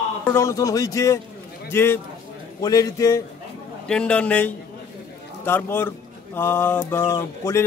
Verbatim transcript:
অনশন হয়েছে যে কোলেরিতে টেন্ডার নেই, তারপর কোলেরি